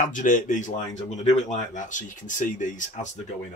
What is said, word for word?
Paginate these lines. I'm going to do it like that so you can see these as they're going